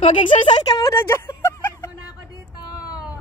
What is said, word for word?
Mag-exercise ka muna dyan.